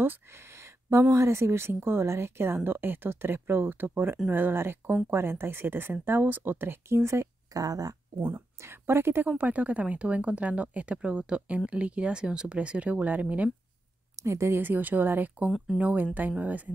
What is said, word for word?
vamos a recibir cinco dólares, quedando estos tres productos por nueve dólares con cuarenta y siete centavos o tres quince cada uno. Por aquí te comparto que también estuve encontrando este producto en liquidación, su precio irregular, miren, es de dieciocho dólares con noventa y nueve centavos.